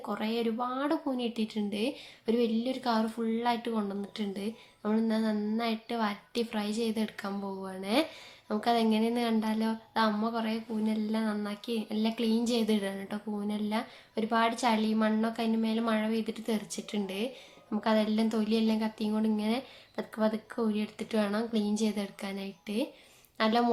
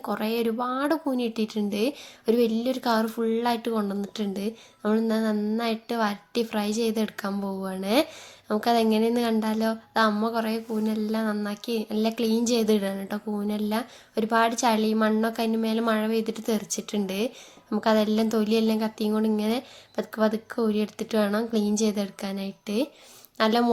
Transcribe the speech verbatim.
കുറേ ഒരുപാട് കൂനി ഇട്ടിട്ടുണ്ട്. ഒരു വലിയൊരു കവർ ഫുള്ളായിട്ട് കൊണ്ടുവന്നിട്ടുണ്ട്. നമ്മൾ ഇന്ന് നന്നായിട്ട് വരട്ടി ഫ്രൈ ചെയ്തെടുക്കാൻ പോവുകയാണ്. നമുക്കതെങ്ങനെയെന്ന് കണ്ടാലോ. അമ്മ കുറേ കൂനെല്ലാം നന്നാക്കി എല്ലാം ക്ലീൻ ചെയ്തിടണം കേട്ടോ. കൂനെല്ലാം ഒരുപാട് ചളി മണ്ണൊക്കെ അതിൻ്റെ മേലെ മഴ പെയ്തിട്ട് തെറിച്ചിട്ടുണ്ട്. നമുക്കതെല്ലാം തൊലിയെല്ലാം കത്തിയും കൊണ്ട് ഇങ്ങനെ പതുക്കെ പതുക്കെ ഊരിയെടുത്തിട്ട് വേണം ക്ലീൻ ചെയ്തെടുക്കാനായിട്ട്. നല്ല